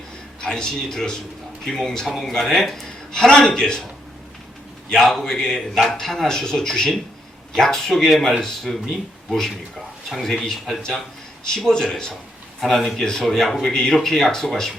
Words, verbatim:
간신히 들었습니다. 비몽사몽간에 하나님께서 야곱에게 나타나셔서 주신 약속의 말씀이 무엇입니까? 창세기 이십팔 장 십오 절에서 하나님께서 야곱에게 이렇게 약속하십니다.